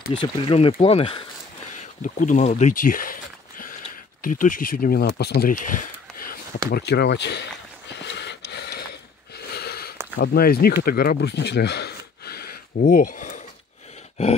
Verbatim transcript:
есть определенные планы, докуда надо дойти. Три точки сегодня мне надо посмотреть, отмаркировать. Одна из них — это гора Брусничная. Во!